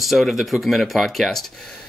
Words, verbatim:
episode of the Puka Minute podcast.